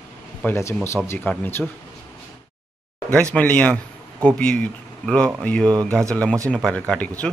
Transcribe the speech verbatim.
पहिला चाहिँ म सब्जी काट्ने छु। गाइस मैले यहाँ कोपी र यो गाजरलाई मसिनो पारेर काटेको छु।